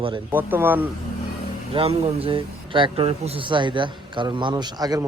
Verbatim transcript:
বর্তমান গ্রামগঞ্জে ট্রাক্টরের প্রচুর চাহিদা, কারণ মানুষ আগের